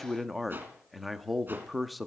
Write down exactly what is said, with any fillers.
to it in art, and I hold the purse of